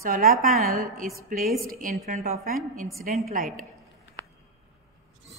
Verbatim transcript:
Solar panel is placed in front of an incident light.